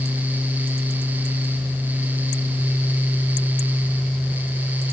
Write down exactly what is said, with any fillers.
(no speech)